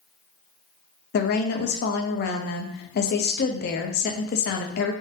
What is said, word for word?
The rain that was falling around them as they stood there sent the sound of every